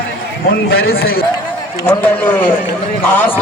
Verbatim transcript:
முன் வரிசை முதலில்